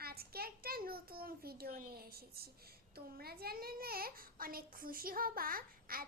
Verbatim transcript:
আজকে একটা নতুন ভিডিও নিয়ে এসেছি। তোমরা জানলে অনেক খুশি হবা।